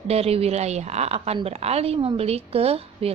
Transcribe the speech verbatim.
dari wilayah A akan beralih membeli ke wilayah